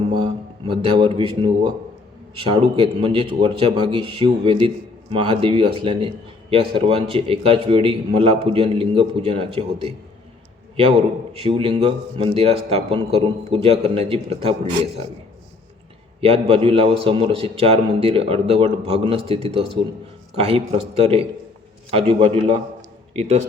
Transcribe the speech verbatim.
मध्यावर विष्णू व शाडूकेत म्हणजेच वरच्या भागी शिव वेदित महादेवी असल्याने या सर्वांचे एकाच वेळी मलापूजन लिंगपूजनाचे होते. यावरून शिवलिंग मंदिरात स्थापन करून पूजा करण्याची प्रथा पडली असावी. याच बाजूला व समोर असे चार मंदिरे अर्धवट भग्न स्थितीत असून काही प्रस्तरे आजूबाजूला इतर